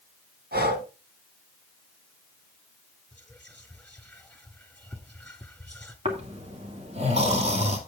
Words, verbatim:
Oh.